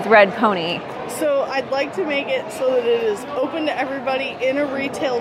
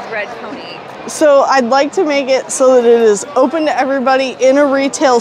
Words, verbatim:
Red Pony? So I'd like to make it so that it is open to everybody in a retail